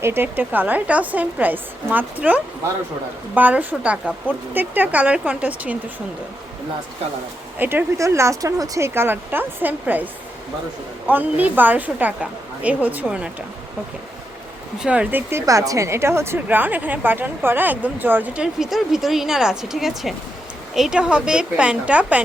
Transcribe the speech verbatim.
এটা একটা কালার, এটাও সেম প্রাইস, মাত্র বারোশো টাকা। বারোশো টাকা। প্রত্যেকটা কালার কন্ট্রাস্ট কিন্তু সুন্দর। লাস্ট কালার, এটার ভিতর লাস্ট ওয়ান হচ্ছে এই কালারটা, সেম প্রাইস বারোশো টাকা, অনলি বারোশো টাকা। এই হচ্ছে ওড়নাটা। ওকে জর্জ দেখতেই পাচ্ছেন, এটা হচ্ছে গ্রাউন্ড, এখানে বাটন করা, একদম জর্জেটের ভিতর, ভিতরে ইনার আছে, ঠিক আছে। এইটা হবে প্যান্টটা।